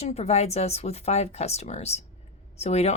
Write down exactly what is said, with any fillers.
provides us with five customers, so we don't